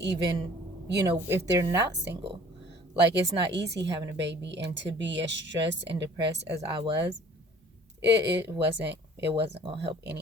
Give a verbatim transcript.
even, you know, if they're not single. Like, it's not easy having a baby, and to be as stressed and depressed as I was, it, it wasn't, it wasn't going to help any.